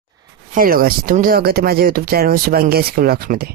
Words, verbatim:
Hello गाईस, तुमचं स्वागत आहे माझ्या यूट्यूब चॅनल शुभांगी एस के ब्लॉग्समध्ये.